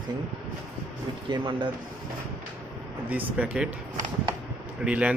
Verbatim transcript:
thing. It came under this packet, Reliance